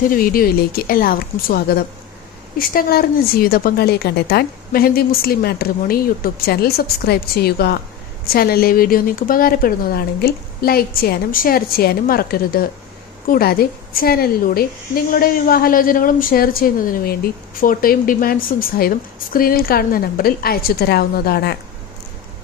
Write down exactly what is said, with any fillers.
മറ്റൊരു വീഡിയോയിലേക്ക് എല്ലാവർക്കും സ്വാഗതം. ഇഷ്ടങ്ങളറിഞ്ഞ ജീവിത പങ്കാളിയെ കണ്ടെത്താൻ മെഹന്തി മുസ്ലിം മാട്രിമോണി യൂട്യൂബ് ചാനൽ സബ്സ്ക്രൈബ് ചെയ്യുക. ചാനലിലെ വീഡിയോ നിങ്ങൾക്ക് ഉപകാരപ്പെടുന്നതാണെങ്കിൽ ലൈക്ക് ചെയ്യാനും ഷെയർ ചെയ്യാനും മറക്കരുത്. കൂടാതെ ചാനലിലൂടെ നിങ്ങളുടെ വിവാഹാലോചനകളും ഷെയർ ചെയ്യുന്നതിനു വേണ്ടി ഫോട്ടോയും ഡിമാൻഡ്സും സഹിതം സ്ക്രീനിൽ കാണുന്ന നമ്പറിൽ അയച്ചു തരാവുന്നതാണ്.